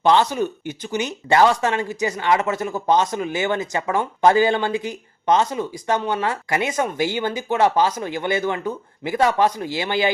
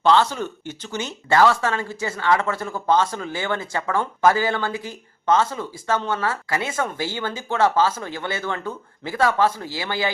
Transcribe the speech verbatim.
పాసులు ఇచ్చుకుని దేవస్థానానికి ఇచ్చేసిన ఆడపడుచులకు పాసులు లేవని చెప్పడం, పదివేల మందికి పాసులు ఇస్తాము అన్న కనీసం వెయ్యి మందికి కూడా పాసులు ఇవ్వలేదు అంటూ మిగతా పాసులు ఏమయ్యాయి